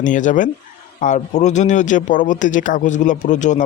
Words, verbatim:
নিয়ে যাবেন। আর প্রয়োজনীয় যে পরবর্তী যে কাগজগুলো প্রয়োজন